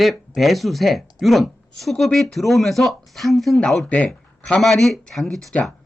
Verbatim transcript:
매수세 이런 수급이 들어오면서 상승 나올 때 가만히 장기 투자